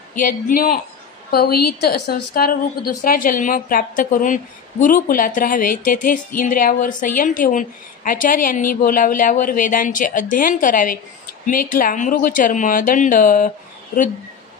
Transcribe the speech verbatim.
यज्ञोपवीत संस्कार रूप दुसरा जन्म प्राप्त करून गुरुकुलात राहावे. तेथे इंद्रियावर संयम ठेवून आचार्यांनी बोलावल्यावर वेदांचे अध्ययन करावे. मेखला, मृगचर्म, दंड,